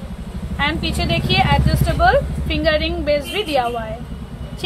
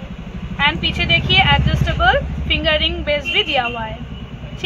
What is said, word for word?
And पीछे देखिए adjustable fingering base भी दिया हुआ है।